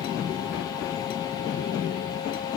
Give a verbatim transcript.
(no speech)